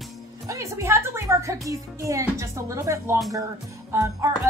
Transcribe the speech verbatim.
Okay, so we had to leave our cookies in just a little bit longer. Um, our